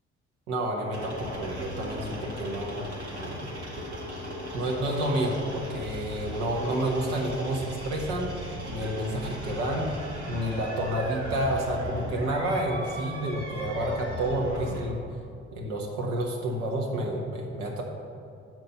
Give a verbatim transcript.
No, a mí tampoco, yo también siento que no, no es, no es lo mío, porque no, no me gusta ni cómo se expresan, ni el mensaje que dan, ni la tonadita, o sea, como que nada en sí de lo que abarca todo lo que es el, en los corridos tumbados me, me, me atrapa.